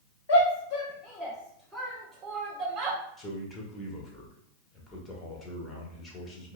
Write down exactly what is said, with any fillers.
Mister Penis turned toward the mouth. So he took leave of her, and put the halter around his horse's